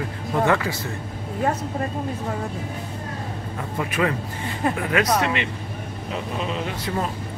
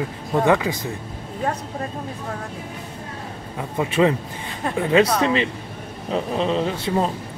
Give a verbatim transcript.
Odakle ste vi? Ja sam poreklom iz Vojvodine. A pa čujem. Recite mi, recimo,